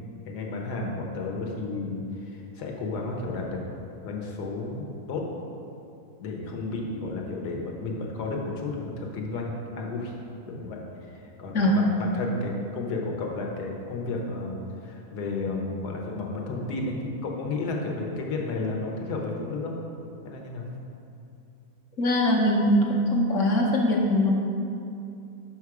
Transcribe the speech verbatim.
cái ngành bán hàng của bọn tớ thì sẽ cố gắng kiểu đạt được doanh số tốt để không bị gọi là kiểu để mình vẫn có được một chút kiểu kinh doanh an ủi như vậy. Còn à. bản, bản thân cái công việc của cậu là cái công việc uh, về uh, gọi là kiểu bảo mật thông tin ấy, cậu có nghĩ là kiểu cái việc này là nó thích hợp với phụ nữ không hay là như nào? Thực ra là mình cũng không quá phân biệt một